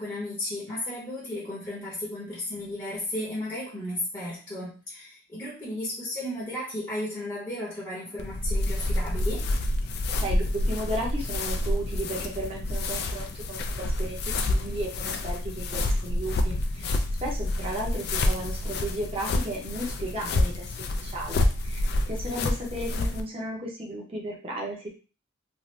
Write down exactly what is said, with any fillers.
Con amici, ma sarebbe utile confrontarsi con persone diverse e magari con un esperto. I gruppi di discussione moderati aiutano davvero a trovare informazioni più affidabili? Sai, i gruppi moderati sono molto utili perché permettono confronti con esperienze simili e con esperti che chiariscono i dubbi. Spesso, tra l'altro, si trovano strategie pratiche non spiegate nei testi ufficiali. Piacerebbe sapere come funzionano questi gruppi per privacy.